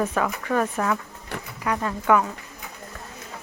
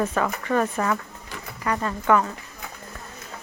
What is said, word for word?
โทรศัพท์ค่าต่างกล่อง